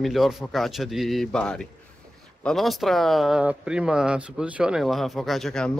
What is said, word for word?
miglior focaccia di Bari. La nostra prima supposizione è la focaccia che hanno